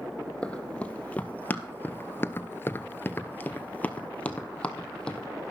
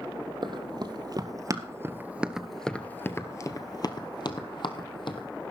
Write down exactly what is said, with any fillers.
(no speech)